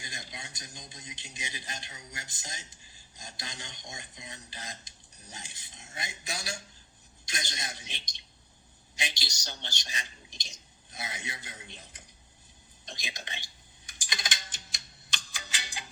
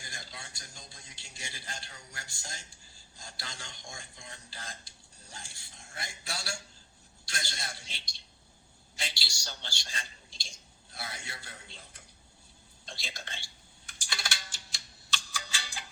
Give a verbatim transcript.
At Barnes and Noble, you can get it at her website, uh, Donna Hawthorne dot life. All right, Donna, pleasure having you. Thank you. Thank you so much for having me again. All right, you're very welcome. Okay, bye-bye.